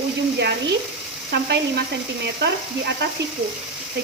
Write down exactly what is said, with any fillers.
ujung jari sampai lima sentimeter di atas siku.